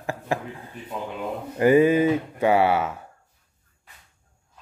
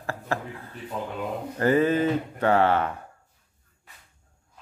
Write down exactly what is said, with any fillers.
Eita!